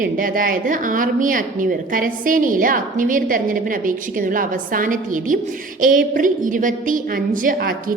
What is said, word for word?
ഉണ്ട്. അതായത് ആർമി അഗ്നിവീർ കരസേനയിൽ അഗ്നിവീർ തെരഞ്ഞെടുപ്പിന് അപേക്ഷിക്കുന്നുള്ള അവസാന തീയതി ഏപ്രിൽ ഇരുപത്തി അഞ്ച് ആക്കി